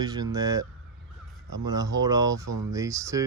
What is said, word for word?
That I'm gonna hold off on these two.